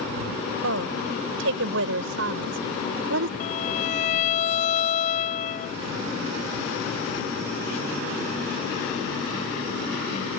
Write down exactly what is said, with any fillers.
Oh, take away their silence. Let us...